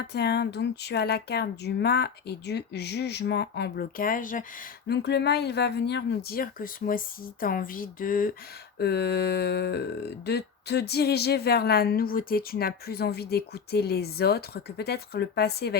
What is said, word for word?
vingt et un, donc tu as la carte du mât et du jugement en blocage. Donc le mât, il va venir nous dire que ce mois-ci, tu as envie de, euh, de te diriger vers la nouveauté. Tu n'as plus envie d'écouter les autres, que peut-être le passé va